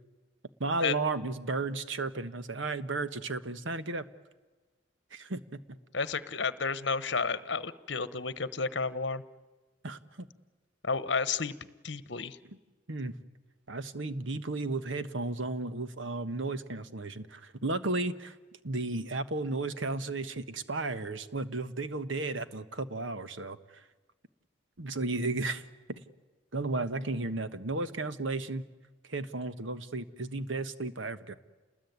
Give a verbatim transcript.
My That alarm is birds chirping. And I say, all right, birds are chirping. It's time to get up. that's a uh, there's no shot I, I would be able to wake up to that kind of alarm. I, I sleep deeply. Hmm. I sleep deeply with headphones on with um, noise cancellation. Luckily, the Apple noise cancellation expires, but they go dead after a couple hours. So, so you otherwise I can't hear nothing. Noise cancellation, headphones to go to sleep is the best sleep I ever got.